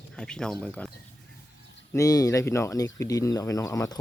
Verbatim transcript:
ให้พี่น้องเบิ่งก่อนนี่เลยพี่น้องอันนี้คือดินเนาะพี่น้องเอามาถ